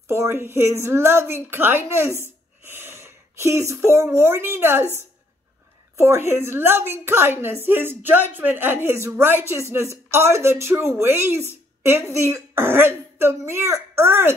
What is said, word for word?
for his loving kindness. He's forewarning us. For his loving kindness, his judgment, and his righteousness are the true ways in the earth, the mere earth.